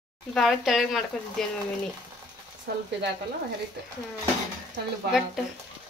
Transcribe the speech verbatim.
ಭಾಳ ತೆಳಗೆ ಮಾಡ್ಕೊತಿದ್ದೇನು ಮಮ್ಮಿನಿ ಸ್ವಲ್ಪ ಇದಾಕಲ್ಲ ಹರಿತು ಬಟ್